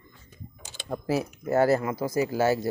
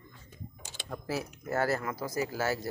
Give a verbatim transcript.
अपने प्यारे हाथों से एक लाइक